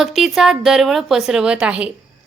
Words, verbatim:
भक्तीचा दरवळ पसरवत आहे.